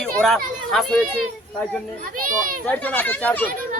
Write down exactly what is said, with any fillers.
ওরা ফাঁস হয়েছে তাই জন্য তো চারজন আছে চারজন